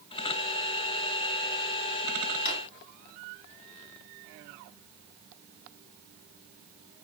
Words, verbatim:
(no speech)